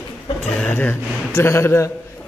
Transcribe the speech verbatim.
Da da da da.